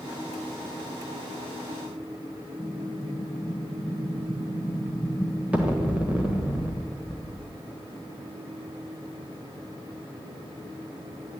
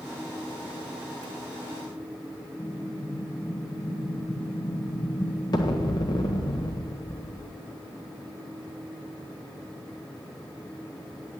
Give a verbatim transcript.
(no speech)